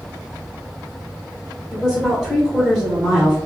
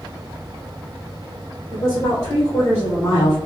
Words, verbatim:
It was about three quarters of a mile